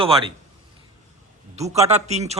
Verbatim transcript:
বাড়ি দু কাটা তিন ছ